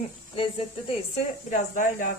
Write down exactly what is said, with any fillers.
Lezzetli değilse biraz daha ilave